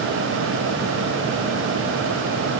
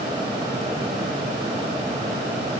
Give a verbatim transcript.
(no speech)